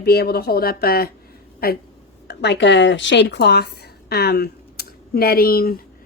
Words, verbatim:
be able to hold up a, a like a shade cloth um, netting